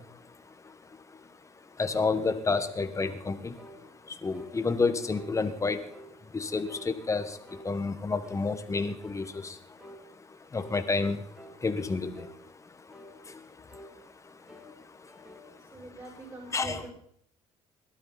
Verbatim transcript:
as all the tasks I try to complete. So even though it's simple and quiet, this self-check has become one of the most meaningful uses of my time every single day. So that becomes like a